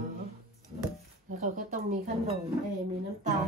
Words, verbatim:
แล้วเขาก็ต้องมีขนมเอมีน้ำตาล